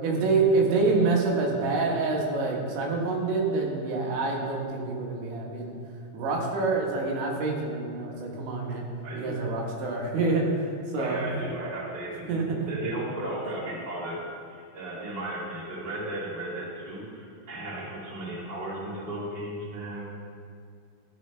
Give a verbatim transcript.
If they if they mess up as bad as like Cyberpunk did, then yeah, I don't think people are gonna be happy. And Rockstar, it's like, you know, I have faith in them. You know, it's like, come on, man, I you guys are Rockstar. So yeah, I do. I have faith in them. They, they don't put out quality product, uh, in my opinion. Because Red Dead and Red Dead Two, man, I put so many hours into those games, man.